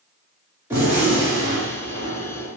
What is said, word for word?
(no speech)